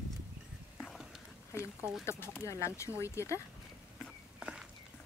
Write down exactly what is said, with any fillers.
hay cô tập học giờ lắng ngồi tiệt á